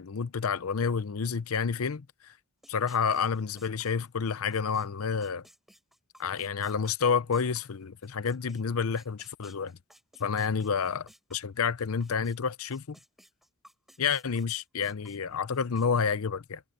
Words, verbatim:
المود بتاع الأغنية والميوزك يعني فين. بصراحة أنا بالنسبة لي شايف كل حاجة نوعا ما ع- يعني على مستوى كويس في ال- في الحاجات دي بالنسبة للي احنا بنشوفه دلوقتي. فأنا يعني ب- بشجعك إن أنت يعني تروح تشوفه. يعني مش يعني أعتقد إن هو هيعجبك يعني.